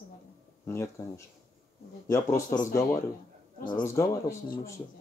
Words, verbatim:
Нет, конечно. Ведь я просто разговариваю. Просто разговаривал с ним и все.